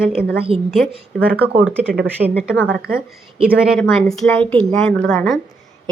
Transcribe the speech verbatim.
എന്നുള്ള ഹിൻറ്റ് ഇവർക്ക് കൊടുത്തിട്ടുണ്ട്. പക്ഷേ എന്നിട്ടും അവർക്ക് ഇതുവരെ അത് മനസ്സിലായിട്ടില്ല എന്നുള്ളതാണ്